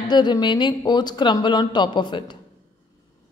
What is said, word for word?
The remaining oats crumble on top of it.